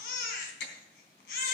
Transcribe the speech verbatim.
(no speech)